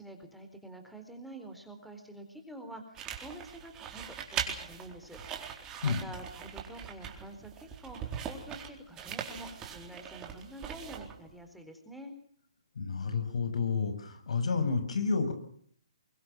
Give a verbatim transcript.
で具体的な改善内容を紹介している企業は透明性が高いと評価されるんです。また、外部評価や監査結果を公表しているかどうかも信頼性の判断材料になりやすいですね。なるほど。あ、じゃあ、あの、企業が